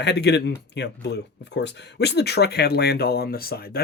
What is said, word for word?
I had to get it in, you know, blue, of course. Wish the truck had Landau on the side. That